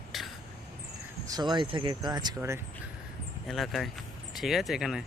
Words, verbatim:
সবাই থেকে কাজ করে এলাকায়, ঠিক আছে। এখানে